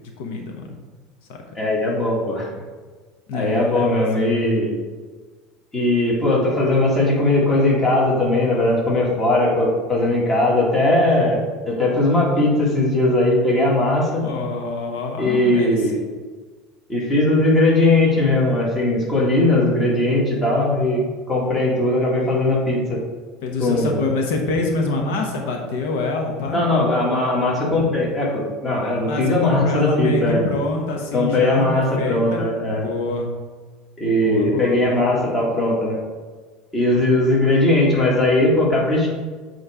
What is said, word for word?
de comida, mano. Saca? É, aí é bom, pô. Aí é É, bom mesmo. assim. E, e, pô, eu tô fazendo bastante comida, coisa em casa também, na verdade, comer fora, co- fazendo em casa. Até, até fiz uma pizza esses dias aí, peguei a massa Ó, e, esse. e fiz os ingredientes mesmo, assim, escolhi, né, os ingredientes e tal, e comprei tudo, acabei fazendo a pizza. Fez o seu Com... sabor. Mas você fez mesmo a massa? Bateu ela, pá? Não, não, a, ma- a massa eu comprei. É, co- não, eu não Ah, fiz você a compra massa da ela pizza, meio que é. pronta, assim, Comprei a já, massa pronta, feita. é. Boa, boa, E boa. peguei a massa, tá pronta, né? E os, os ingredientes, mas aí, pô, caprichei.